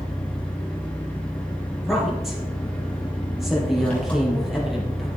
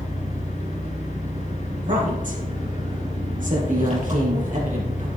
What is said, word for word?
Right, said the young king with evident